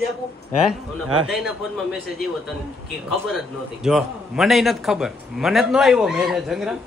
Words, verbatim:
હે બધાયના ફોનમાં મેસેજ આવ્યો તને કે ખબર જ નહોતી. જો મને નથી ખબર, મને જ ન આવ્યો મેસેજ સંગ્રામ.